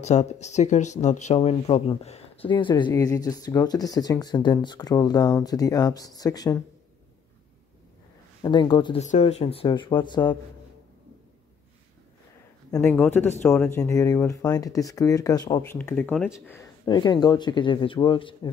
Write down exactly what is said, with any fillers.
WhatsApp stickers not showing problem. So the answer is easy. Just go to the settings and then scroll down to the apps section and then go to the search and search WhatsApp and then go to the storage, and here you will find this clear cache option. Click on it. Now you can go check it if it works. If